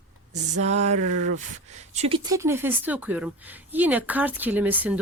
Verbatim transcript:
Zarf. Çünkü tek nefeste okuyorum. Yine kart kelimesinde